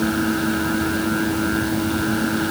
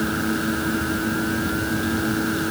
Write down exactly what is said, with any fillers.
(no speech)